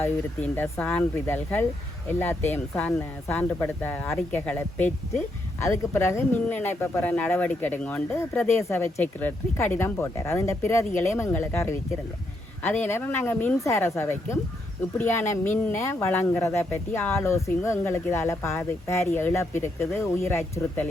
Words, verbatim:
அபிவிருத்தியின் சான்றிதழ்கள் எல்லாத்தையும் சான் சான்றுபடுத்த அறிக்கைகளை பெற்று அதுக்கு பிறகு மின் இணைப்பை பெற நடவடிக்கை எடுங்கொண்டு பிரதேச சபை செக்ரட்டரி கடிதம் போட்டார். அதன் பிரதிகளையும் எங்களுக்கு அறிவிச்சிருந்தோம். அதே நேரம் நாங்கள் மின்சார சபைக்கும் இப்படியான மின்னை வழங்குறதை பற்றி ஆலோசிங்க, எங்களுக்கு இதால் பாதி பாரிய இழப்பு இருக்குது, உயிர் அச்சுறுத்தல்